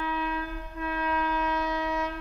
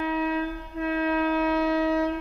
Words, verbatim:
(no speech)